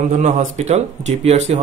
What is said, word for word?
ধন্য hospital, GPRC